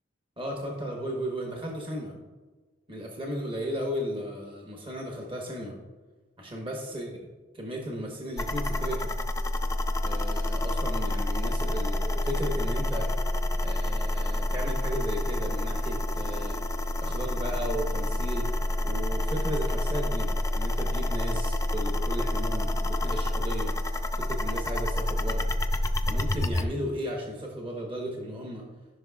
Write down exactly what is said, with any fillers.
اه اتفرجت على بوي بوي بوي، دخلته سينما. من الافلام القليله قوي المصريه اللي انا دخلتها سينما، عشان بس كميه الممثلين اللي فيه وفكرته. آه، اصلا يعني من الناس اللي فكره ان انت آه، تعمل حاجه زي كده من ناحيه آه، اخراج بقى وتمثيل، وفكره ذات نفسها جديده ان انت تجيب ناس كل كل حلمهم بتناقش قضيه. فكره الناس عايزه تسافر بره، فممكن يعملوا ايه عشان يسافروا بره لدرجه ان هم